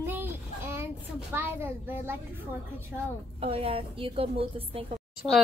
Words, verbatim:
Snake and some spiders, but like for control. Oh yeah, you go move the snake.